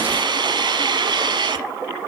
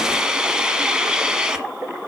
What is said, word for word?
(no speech)